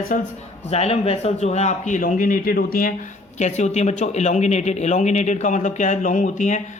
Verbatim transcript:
Vessels, xylem vessels जो है आपकी इलोंगिनेटेड होती हैं। कैसी होती हैं बच्चों? इलोंगिनेटेड। इलोंगिनेटेड का मतलब क्या है? लॉन्ग होती हैं।